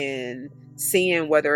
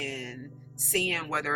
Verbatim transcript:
and seeing whether